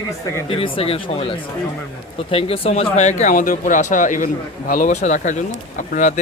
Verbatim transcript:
তিরিশ সেকেন্ড সময় লাগছে। তো থ্যাংক ইউ সো মাচ ভাইয়াকে আমাদের উপর আশা ইভেন ভালোবাসা রাখার জন্য। আপনারা